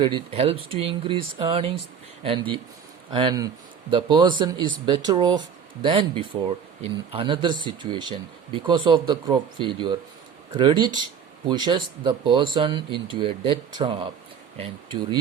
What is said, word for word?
It helps to increase earnings, and the and the person is better off than before in another situation because of the crop failure. Credit pushes the person into a debt trap, and to